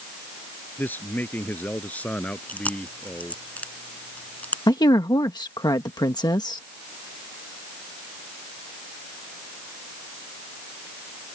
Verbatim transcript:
this making his eldest son out to be, oh... I hear a horse, cried the princess.